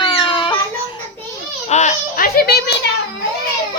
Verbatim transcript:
Oh, ah, si baby na.